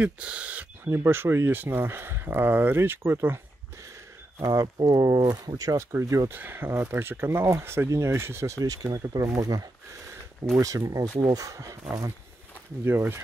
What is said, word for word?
Небольшой есть на а, речку эту. А, по участку идет а, также канал, соединяющийся с речкой, на котором можно восемь узлов а, делать.